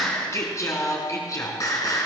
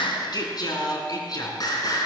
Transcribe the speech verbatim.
Good job, good job.